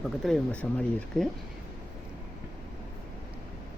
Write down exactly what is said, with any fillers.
பக்கத்தில் இவங்க சமாதி இருக்குது.